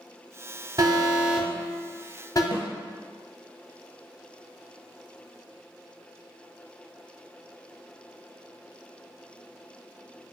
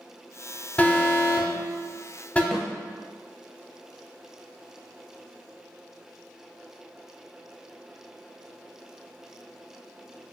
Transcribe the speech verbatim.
(no speech)